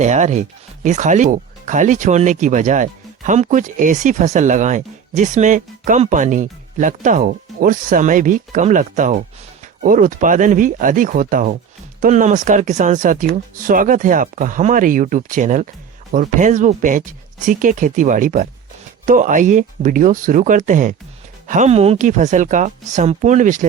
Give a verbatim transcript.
तैयार है। इस खाली को खाली छोड़ने की बजाय हम कुछ ऐसी फसल लगाएं जिसमें कम पानी लगता हो और समय भी कम लगता हो और उत्पादन भी अधिक होता हो। तो नमस्कार किसान साथियों, स्वागत है आपका हमारे यूट्यूब चैनल और फेसबुक पेज सीके खेतीबाड़ी पर। तो आइए वीडियो शुरू करते हैं। हम मूंग की फसल का संपूर्ण विश्लेषण